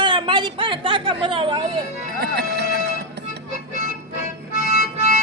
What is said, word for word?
મારી પાસે તાકા મરાવા આવે.